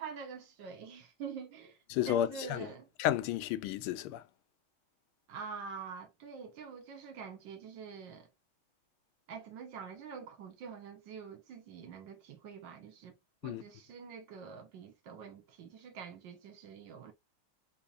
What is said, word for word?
看那个水，是但说呛是呛进去鼻子是吧？啊，对，就就是感觉就是，哎，怎么讲呢？这种恐惧好像只有自己能够体会吧，就是不嗯，只是那个鼻子的问题，就是感觉就是有。